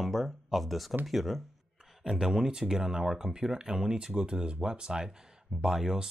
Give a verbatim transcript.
number of this computer, and then we need to get on our computer and we need to go to this website, bios